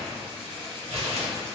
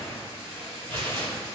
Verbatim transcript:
(no speech)